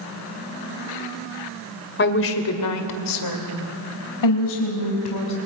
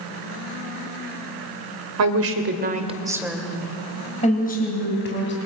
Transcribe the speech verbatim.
I wish you good night, sir. And soon we close